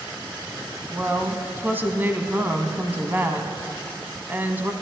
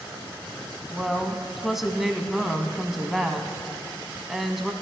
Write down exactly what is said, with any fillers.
Well, 'twas his native home, come to that, and where